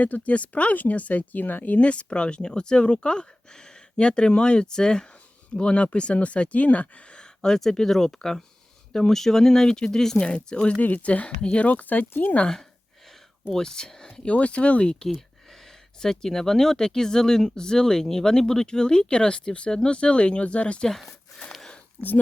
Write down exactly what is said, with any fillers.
Тут є справжня сатіна і не справжня. Оце в руках я тримаю це, бо написано сатіна, але це підробка. Тому що вони навіть відрізняються. Ось дивіться, гірок сатіна, ось, і ось великий сатіна. Вони отакі зелені, вони будуть великі рости, все одно зелені. От зараз я